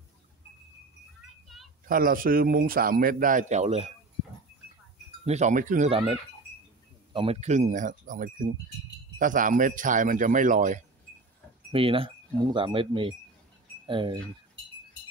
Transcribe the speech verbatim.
ถ้าเราซื้อมุ้งสามเม็ดได้แจ๋วเลยนี่สองเม็ดครึ่งหรือสามเม็ดสองเม็ดครึ่งนะครับสองเม็ดครึ่งถ้าสามเม็ดชายมันจะไม่ลอยมีนะมุ้งสามเม็ดมีเออ